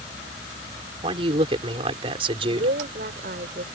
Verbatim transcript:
Why do you look at me like that? Said Jude. Really black eyes with